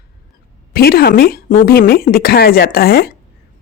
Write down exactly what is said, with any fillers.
फिर हमें मूवी में दिखाया जाता है